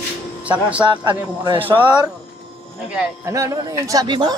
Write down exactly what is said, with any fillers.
Sakasak ang compressor. Ano, ano, ano yung sabi mo?